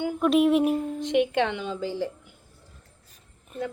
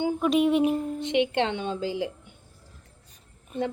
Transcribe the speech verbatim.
Good evening. ഷേക്കാണ് mobile.